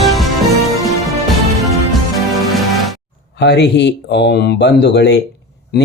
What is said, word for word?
ಹರಿ ಓಂ ಬಂಧುಗಳೇ,